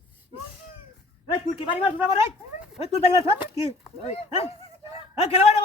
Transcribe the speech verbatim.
এই তুই কি বাড়ি মারছিস আমার? এই তুই দেখলে কি? হ্যাঁ হ্যাঁ খেলা